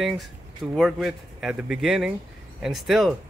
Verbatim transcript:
things to work with at the beginning, and still